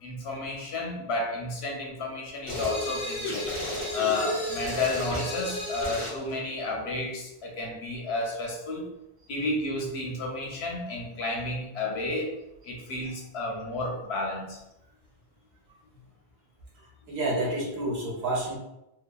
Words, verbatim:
information, but instant information is also bringing uh, mental noises. Uh, too many updates uh, can be uh, stressful. T V gives the information in climbing away. It feels uh, more balanced. Yeah, that is true. So fast